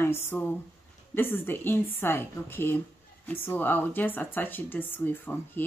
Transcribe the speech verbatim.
And so this is the inside, okay, and so I will just attach it this way from here.